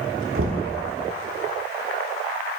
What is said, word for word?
(no speech)